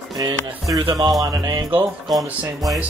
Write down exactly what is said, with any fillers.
And I threw them all on an angle, going the same ways.